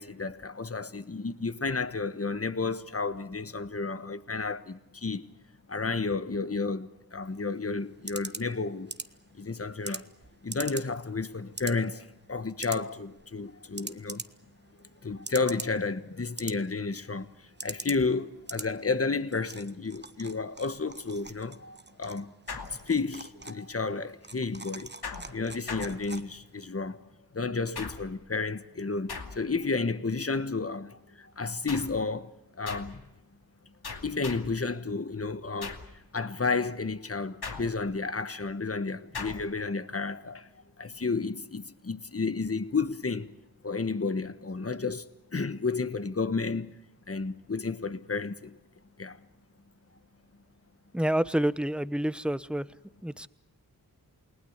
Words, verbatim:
that can also assist. You, you find out your, your neighbor's child is doing something wrong, or you find out a kid around your your your um your your, your neighborhood is doing something wrong. You don't just have to wait for the parents of the child to to to you know to tell the child that this thing you're doing is wrong. I feel as an elderly person, you you are also to you know um speak to the child like, hey boy, you know this thing you're doing is, is wrong. Don't just wait for the parents alone. So if you're in a position to um assist or um if you're in a position to you know um, advise any child based on their action, based on their behavior, based on their character, I feel it's it's it's it is a good thing for anybody at all, not just waiting for the government and waiting for the parenting. Yeah. Yeah, absolutely. I believe so as well. It's